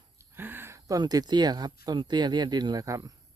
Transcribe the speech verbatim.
ต้นเตี้ยๆครับต้นเตี้ยเรียดดินเลยครับ